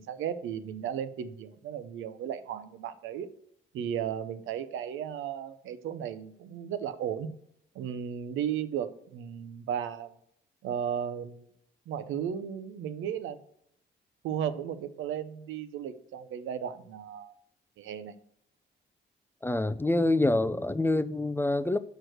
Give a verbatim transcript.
sang ghép thì mình đã lên tìm hiểu rất là nhiều với lại hỏi người bạn đấy, thì uh, mình thấy cái uh, cái chỗ này cũng rất là ổn, um, đi được, um, và uh, mọi thứ mình nghĩ là phù hợp với một cái plan đi du lịch trong cái giai đoạn uh, nghỉ hè này. À, như giờ như cái lúc